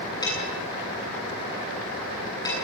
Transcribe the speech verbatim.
(no speech)